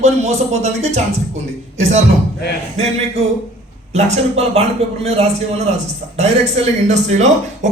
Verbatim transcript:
కొన్ని మోసపోతానికి ఛాన్స్ ఎక్కువ ఉంది. ఎసార్ నో? నేను మీకు లక్ష రూపాయల బాండ్ పేపర్ మీద రాసి ఇవ్వాలని రాసిస్తా. డైరెక్ట్ సెల్లింగ్ ఇండస్ట్రీలో